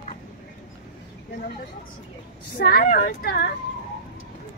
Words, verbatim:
Sarah olta.